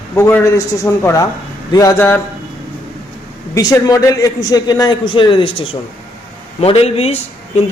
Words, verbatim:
Bogura registration করা, দুই হাজার বিশের মডেল, একুশে কেনা, একুশের রেজিস্ট্রেশন, মডেল বিশ কিন্তু